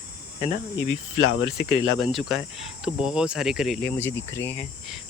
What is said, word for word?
है ना, ये भी फ्लावर से करेला बन चुका है। तो बहुत सारे करेले मुझे दिख रहे हैं।